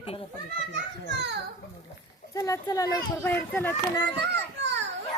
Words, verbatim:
चला चला लवकर बाहेर चला चला